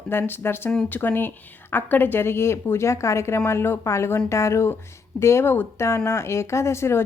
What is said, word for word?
దర్శించుకొని అక్కడ జరిగే పూజా కార్యక్రమాల్లో పాల్గొంటారు. దేవ ఉత్థాన ఏకాదశి రోజు